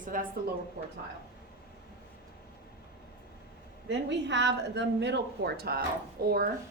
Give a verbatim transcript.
So that's the lower quartile. Then we have the middle quartile, or